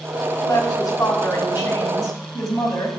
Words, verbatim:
left his father in chains. His mother,